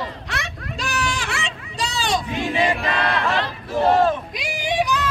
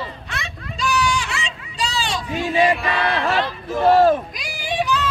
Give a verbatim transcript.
हक दो, हक दो, जीने का हक दो।